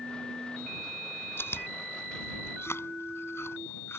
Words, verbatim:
(no speech)